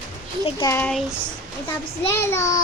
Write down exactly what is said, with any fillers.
Hey guys! Ay, tapos Lelo!